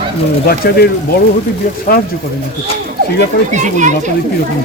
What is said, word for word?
বাচ্চাদের বড় হতে বিরাট সাহায্য করেন, সেই ব্যাপারে কিছু বলুন, আপনাদের কীরকম?